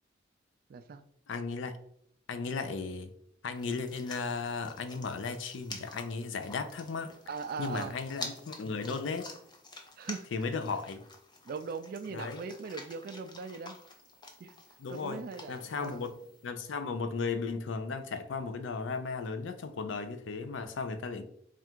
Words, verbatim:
Là sao? anh ấy lại anh ấy lại anh ấy lên ờ, anh ấy mở livestream để anh ấy giải đáp thắc mắc, À, nhưng mà à, à. anh lại mọi người donate thì mới được hỏi. Đúng, đúng, giống như nào Đấy, biết mới được vô cái room đó vậy đó. đúng Tôi rồi. mới hơi là Làm sao mà một làm sao mà một người bình thường đang trải qua một cái drama lớn nhất trong cuộc đời như thế mà sao người ta lại